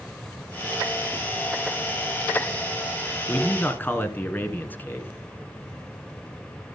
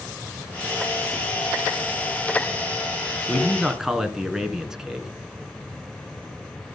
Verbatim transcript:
We need not call it the Arabian's cake.